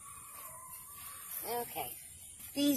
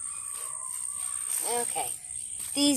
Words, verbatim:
Okay. These